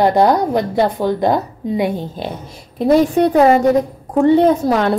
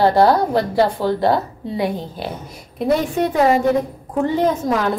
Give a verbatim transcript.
ज़्यादा वड्डा फुलदा नहीं है। कहते इस तरह जो खुले आसमान